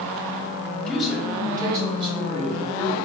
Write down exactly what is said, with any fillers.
Cusick tells the story of the